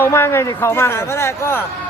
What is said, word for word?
เข้ามาไงนี่เข้ามาไงก็ได้ก็